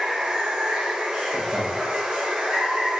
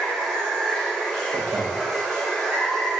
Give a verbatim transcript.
Tchau, tchau.